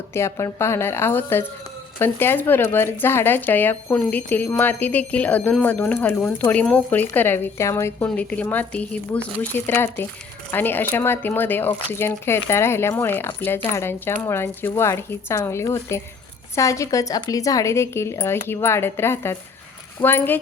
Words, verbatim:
ते आपण पाहणार आहोतच, पण त्याचबरोबर झाडाच्या या कुंडीतील माती देखील अधूनमधून हलवून थोडी मोकळी करावी, त्यामुळे कुंडीतील माती ही भुसभुशीत राहते आणि अशा मातीमध्ये ऑक्सिजन खेळता राहिल्यामुळे आपल्या झाडांच्या मुळांची वाढ ही चांगली होते। साहजिकच आपली झाडे देखील ही वाढत राहतात। वांगे